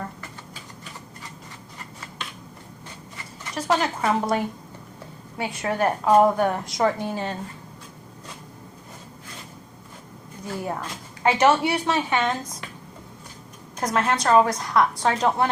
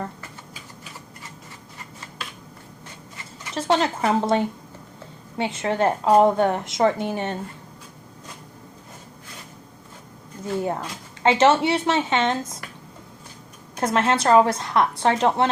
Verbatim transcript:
Just want to crumbly. Make sure that all the shortening and the, uh, I don't use my hands because my hands are always hot, so I don't want to